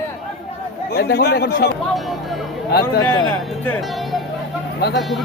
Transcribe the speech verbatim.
দেখুন এখন সব আচ্ছা আচ্ছা বাজার খুবই